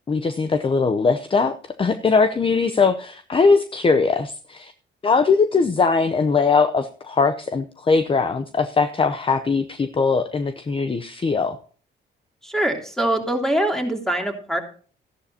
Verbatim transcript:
we just need, like, a little lift up in our community, so I was curious, how do the design and layout of parks and playgrounds affect how happy people in the community feel? Sure. So the layout and design of parks